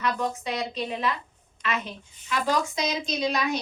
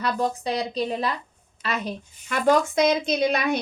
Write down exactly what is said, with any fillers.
हा बॉक्स तयार केलेला आहे. हा बॉक्स तयार केलेला आहे